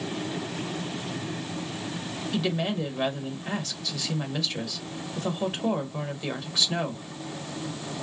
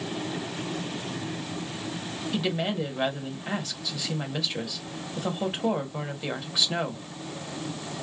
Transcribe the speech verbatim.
He demanded rather than asked to see my mistress, with a hauteur born of the Arctic snow.